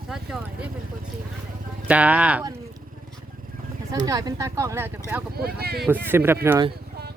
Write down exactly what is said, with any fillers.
ซอจอยได้เป็นคนซีจ้าซอจอยเป็นตากล้องแล้วจะไปเอากระปุกมาซีซิมรับหน่อย